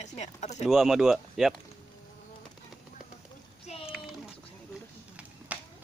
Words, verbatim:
Sini ya, atas ya. Dua sama dua, yap.